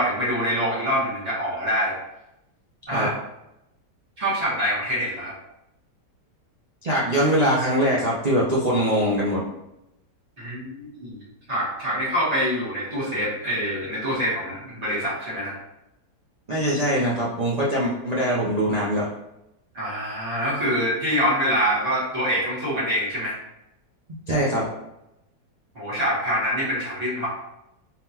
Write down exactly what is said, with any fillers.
ถึงไปดูในโรงอีกรอบหนึ่งถึงจะออกมาได้ชอบฉากไหนของเทเน็ตครับฉากย้อนเวลาครั้งแรกครับที่แบบทุกคนงงกันหมดฉากฉากที่เข้าไปอยู่ในตู้เซฟเออในตู้เซฟของบริษัทใช่ไหมนะน่าจะใช่นะครับผมก็จำไม่ได้ผมดูนานแล้วอ่าก็คือที่ย้อนเวลาก็ตัวเอกต้องสู้กันเองใช่ไหมใช่ครับโหฉากฉากนั้นนี่เป็นฉากที่มัก